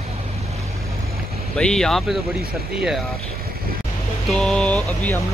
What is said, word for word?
भाई यहाँ पे तो बड़ी सर्दी है यार। तो अभी हम